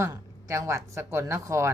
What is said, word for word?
จังหวัดสกลนคร